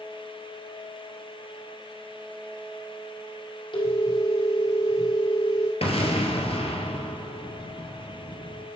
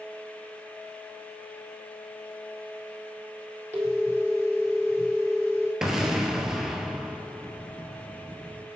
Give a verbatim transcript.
(no speech)